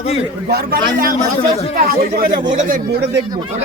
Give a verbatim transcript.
ঘর বাড়ি